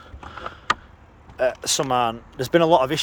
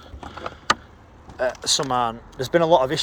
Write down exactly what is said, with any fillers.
uh, some aren't. There's been a lot of